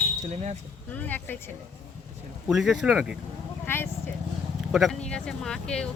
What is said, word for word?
ছেলে মেয়ে আছে? হুম, একটাই ছেলে। পুলিশ এসেছিল নাকি? হ্যাঁ এসেছে। কোথায় নিয়ে গেছে মাকে?